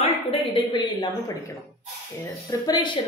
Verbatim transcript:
நாள் கூட இடைவெளி இல்லாமல் படிக்கணும். ப்ரிப்பரேஷன்